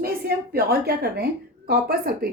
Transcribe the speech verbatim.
इसमें से हम प्योर क्या कर रहे हैं, कॉपर सल्फेट